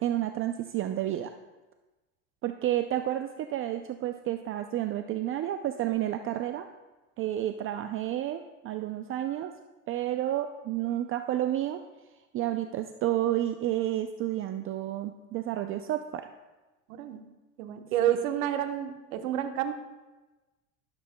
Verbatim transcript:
en una transición de vida. Porque te acuerdas que te había dicho pues que estaba estudiando veterinaria, pues terminé la carrera, eh, trabajé algunos años, pero nunca fue lo mío y ahorita estoy eh, estudiando desarrollo de software. Órale, qué bueno. Y es, una gran, es un gran cambio.